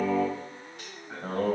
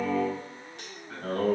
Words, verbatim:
Oh.